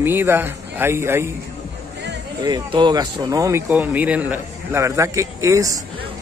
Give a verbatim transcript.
Comida, hay, hay eh, todo gastronómico. Miren, la, la verdad que es